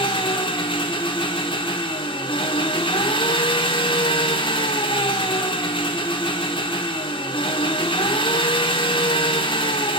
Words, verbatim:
(no speech)